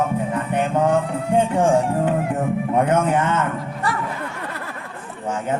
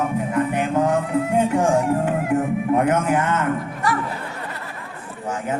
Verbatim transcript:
Temo, ke ke nyujuk, oyong ya. Lumayan.